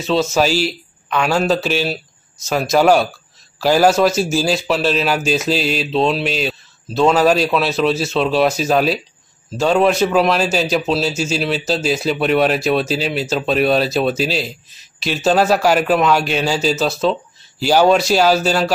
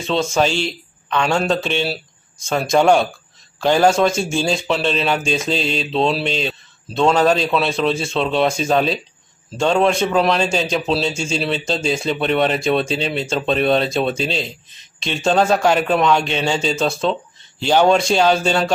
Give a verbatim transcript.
व साई आनंद क्रेन संचालक कैलासवासी दिनेश पंढरीनाथ देसले हे दोन मे दोन हजार एकोणीस रोजी स्वर्गवासी झाले। दरवर्षीप्रमाणे त्यांच्या पुण्यतिथीनिमित्त देसले परिवाराच्या वतीने मित्र परिवाराच्या वतीने कीर्तनाचा कार्यक्रम हा घेण्यात येत असतो। यावर्षी आज दिनांक